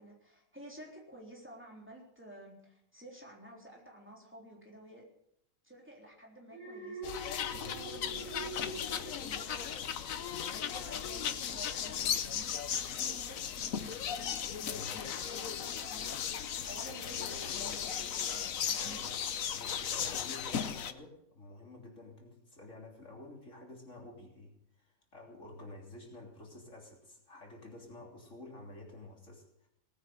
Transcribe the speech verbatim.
هي شركة كويسة، وانا عملت سيرش عنها وسألت عنها صحابي وكده، وهي شركة إلى حد ما كويسة. بس مشكلتها إن هي بس ممكن مرتباتها قليلة، ومش بيدوك اكسبيرينس كتير في شغل معاها. فأنا مش ضمنهم يعني في حاجة مهمة جدا انك انت تسألي عليها في الأول. في حاجة اسمها او بي اي أو Organizational Process Assets، حاجة كده اسمها أصول عمليات المؤسسة.